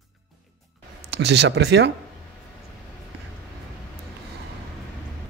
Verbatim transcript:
Si se aprecia.